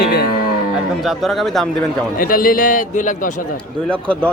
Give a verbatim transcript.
একদম জাত ধরা গাভী, দাম দিবেন কেমন? এটা নিলে দুই লাখ দশ হাজার। দুই লক্ষ দশ